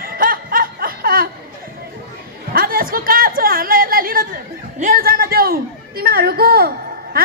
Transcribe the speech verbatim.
आज यसको का छ हामीलाई यसलाई लिन लिएर जान देऊ तिमीहरूको